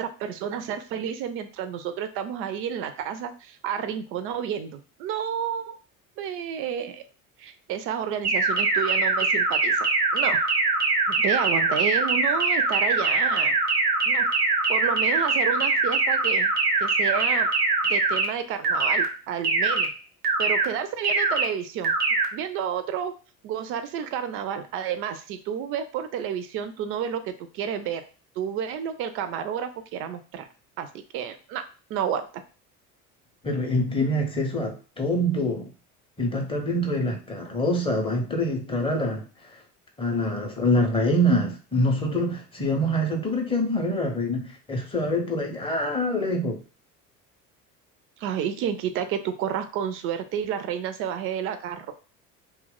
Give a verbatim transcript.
otras personas ser felices mientras nosotros estamos ahí en la casa arrinconados viendo. No, ve, esas organizaciones tuyas no me simpatizan. No, ve, aguanté uno estar allá. No, por lo menos hacer una fiesta que, que sea de tema de carnaval, al menos. Pero quedarse viendo televisión, viendo a otros gozarse el carnaval. Además, si tú ves por televisión, tú no ves lo que tú quieres ver. Tú ves lo que el camarógrafo quiera mostrar. Así que, no, no aguanta. Pero él tiene acceso a todo. Él va a estar dentro de las carrozas, va a entrevistar a, la, a, las, a las reinas. Nosotros, si vamos a eso, ¿tú crees que vamos a ver a la reina? Eso se va a ver por allá lejos. Ay, ¿quién quita que tú corras con suerte y la reina se baje de la carro?